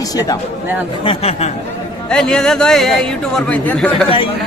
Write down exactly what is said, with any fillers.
निश्चित आहे. नाही, लिहिलं यूट्यूबवर पाहिजे.